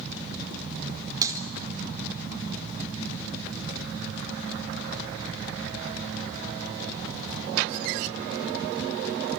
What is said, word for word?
(no speech)